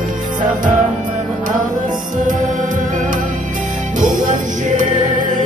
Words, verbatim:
Sahamın ağrısı, dolar yer